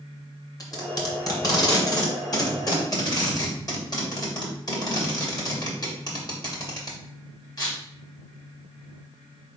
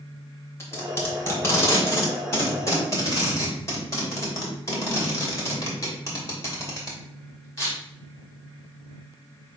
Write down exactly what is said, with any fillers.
(no speech)